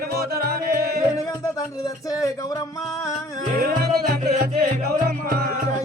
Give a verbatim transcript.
తండ్రి తెచ్చే గౌరమ్మ తండ్రి తెచ్చే గౌరమ్మ